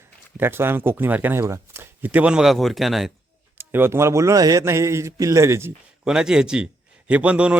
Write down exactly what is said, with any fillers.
That's why आम्ही कोकणी मार्क्यानं. हे बघा इथे पण बघा घोरक्यानं आहेत. हे बघा तुम्हाला बोललो ना, हे आहेत ना, हे ही पिल्लं आहे त्याची, कोणाची ह्याची. हे पण दोन